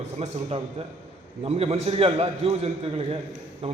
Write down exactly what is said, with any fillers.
ಸಮಸ್ಯೆ ಉಂಟಾಗುತ್ತೆ. ನಮಗೆ ಮನುಷ್ಯರಿಗೆ ಅಲ್ಲ, ಜೀವ ಜಂತುಗಳಿಗೆ ನಮ್ಮ